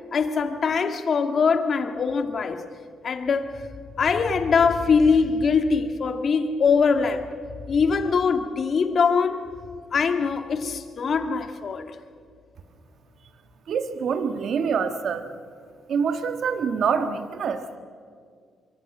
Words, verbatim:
I sometimes forget my own voice, and uh, I end up feeling guilty for being overwhelmed, even though deep down I know it's not my fault. Please don't blame yourself. Emotions are not weakness,